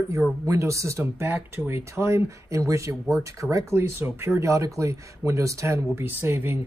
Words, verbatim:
your Windows system back to a time in which it worked correctly. So periodically, Windows ten will be saving